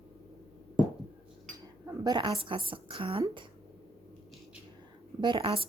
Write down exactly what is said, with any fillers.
bir as qasıq qand, bir as